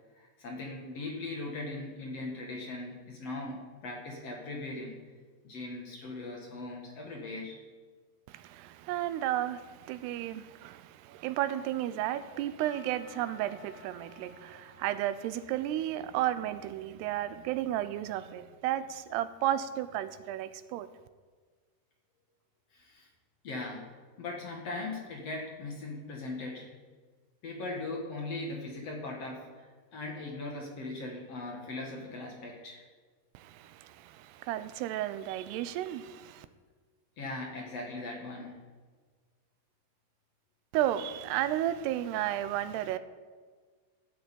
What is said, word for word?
Something deeply rooted in Indian tradition is now practiced everywhere in gyms, studios, homes, everywhere. And uh, the important thing is that people get some benefit from it, like either physically or mentally, they are getting a use of it. That's a positive cultural export. Yeah, but sometimes it gets misrepresented. People do only the physical part of and ignore the spiritual or philosophical aspect. Cultural dilution. Yeah, exactly that one. So, another thing I wonder is